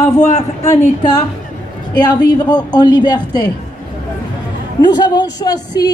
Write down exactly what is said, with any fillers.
avoir un État et à vivre en liberté. Nous avons choisi